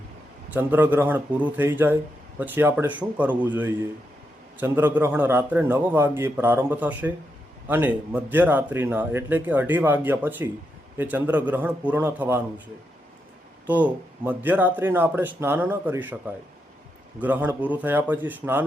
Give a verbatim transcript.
ચંદ્રગ્રહણ પૂરું થઈ જાય પછી આપણે શું કરવું જોઈએ? ચંદ્રગ્રહણ રાત્રે નવ વાગ્યે પ્રારંભ થશે અને મધ્યરાત્રિના એટલે કે અઢી વાગ્યા પછી એ ચંદ્રગ્રહણ પૂર્ણ થવાનું છે. તો મધ્યરાત્રિના આપણે સ્નાન ન કરી શકાય. ગ્રહણ પૂરું થયા પછી સ્નાન